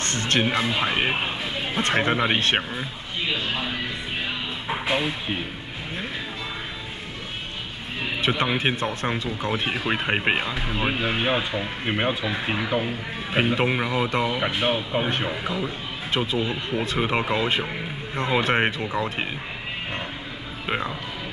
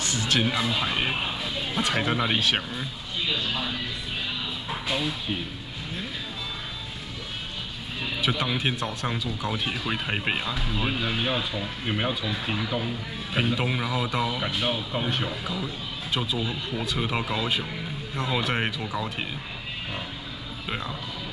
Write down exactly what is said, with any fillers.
时间安排，他才在那里想。高铁，就当天早上坐高铁回台北啊。然后你要从你们要从屏东，屏东然后到赶到高雄，高就坐火车到高雄，然后再坐高铁。啊，对啊。